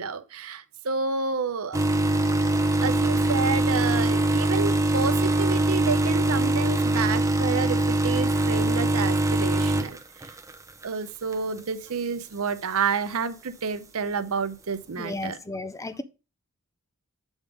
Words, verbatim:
love. So, as you said, uh, even positivity they can sometimes backfire if it is framed as aspirational. Uh, so this is what I have to te- tell about this matter. Yes, yes. I